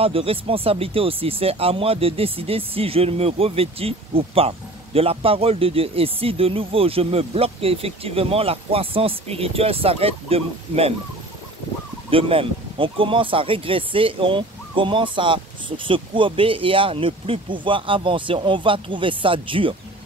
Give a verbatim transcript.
de responsabilité aussi. C'est à moi de décider si je me revêtis ou pas de la parole de Dieu. Et si de nouveau je me bloque, effectivement la croissance spirituelle s'arrête de même. De même, on commence à régresser, on commence à se courber et à ne plus pouvoir avancer. On va trouver ça dur.